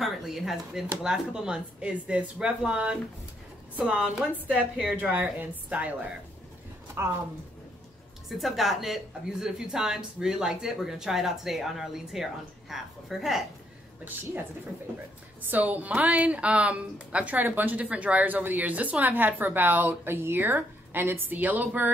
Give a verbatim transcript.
currently, it has been for the last couple of months, is this Revlon Salon One Step Hair Dryer and Styler. Um, since I've gotten it, I've used it a few times, really liked it. We're gonna try it out today on Arlene's hair on half of her head. But she has a different favorite. So mine, um, I've tried a bunch of different dryers over the years. This one I've had for about a year, and it's the Yellowbird